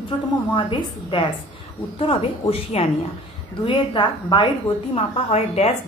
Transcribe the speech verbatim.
ক্ষুদ্রতম মহাদেশ ড্যাশ, উত্তর হবে ওশিয়ানিয়া। দুইয়ের দাগ বায়ুর গতি মাপা হয় ড্যাশ